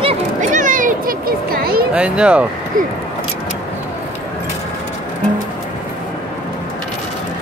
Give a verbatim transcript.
Look at how he took his guys. I know.